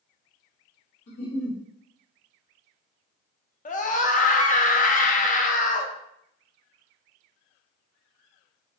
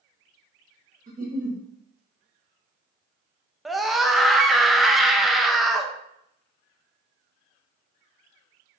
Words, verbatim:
Ah!